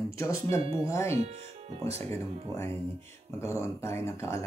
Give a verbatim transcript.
Diyos na buhay upang sa ganung po ay magkaroon tayo ng kaalaman